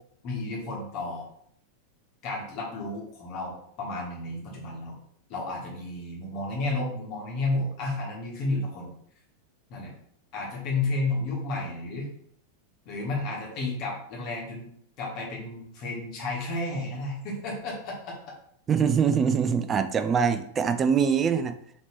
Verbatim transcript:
มีอิทธิพลต่อการรับรู้ของเราประมาณหนึ่งในปัจจุบันเราเราอาจจะมีมุมมองในแง่ลบมุมมองในแง่บวกอ่ะอันนั้นนี่ขึ้นอยู่กับคนนั่นแหละอาจจะเป็นเทรนด์ของยุคใหม่หรือหรือมันอาจจะตีกลับแรงๆจนกลับไปเป็นเทรนด์ชายแคร่ก็ได้ อาจจะไม่ แต่อาจจะมีก็ได้นะ